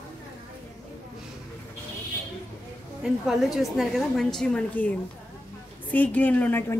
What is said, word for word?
and పళ్ళు చూస్తున్నారు కదా, మంచి మనకి సీ గ్రీన్లో ఉన్నటువంటి